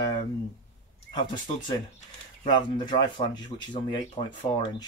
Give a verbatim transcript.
um, have the studs in rather than the drive flanges, which is on the eight point four inch.